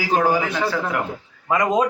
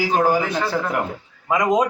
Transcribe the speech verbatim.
కొడవలి నక్షత్రం మన ఓటు